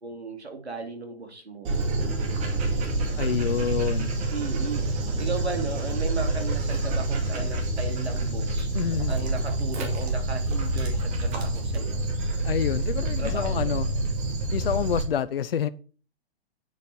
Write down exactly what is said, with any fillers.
kung sa ugali nung boss mo. Ayun. Mm. Ikaw ba, no? May mga karanasan ka ba kung saan ang style ng boss mm. ang nakatulong o naka-hinder sa trabaho sa'yo? Ayun. Siguro isa kong ano, isa kong boss dati kasi